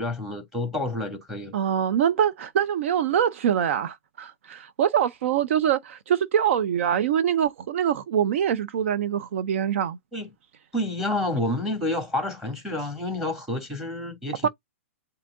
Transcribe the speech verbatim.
啊什么的都倒出来就可以了。哦，那那那就没有乐趣了呀。我小时候就是就是钓鱼啊，因为那个河那个我们也是住在那个河边上。不不一样啊，我们那个要划着船去啊，因为那条河其实也挺